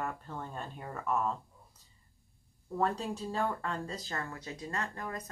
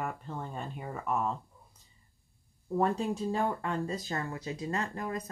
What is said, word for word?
not pilling on here at all. One thing to note on this yarn, which I did not notice